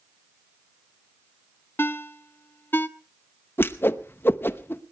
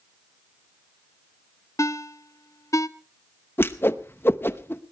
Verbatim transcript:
(no speech)